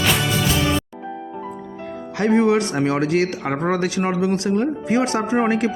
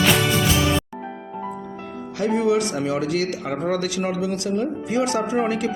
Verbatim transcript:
Hi viewers, আমি অরিজিৎ আর আপনারা দেখছেন নর্থ বেঙ্গল চ্যানেল। ভিউয়ার্স, আপনারা অনেকে